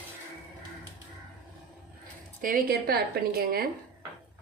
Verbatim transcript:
தேவைக்கேற்ப ஆட் பண்ணிக்கோங்க.